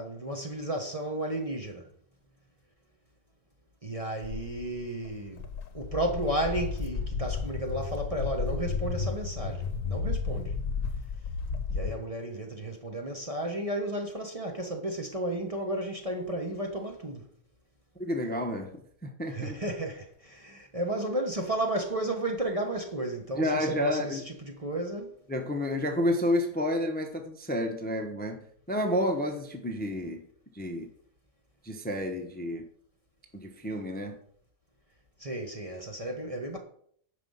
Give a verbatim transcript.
de uma civilização alienígena. E aí o próprio alien que está se comunicando lá fala para ela, olha, não responde essa mensagem, não responde. E aí a mulher inventa de responder a mensagem, e aí os aliens falam assim, ah, quer saber, vocês estão aí, então agora a gente está indo para aí e vai tomar tudo. Que legal, velho. É mais ou menos, se eu falar mais coisa, eu vou entregar mais coisa. Então, já, se você já, gosta desse tipo de coisa... Já, come, já começou o spoiler, mas tá tudo certo, né? Não, é bom, eu gosto desse tipo de, de, de série, de, de filme, né? Sim, sim, essa série é bem, é bem bacana.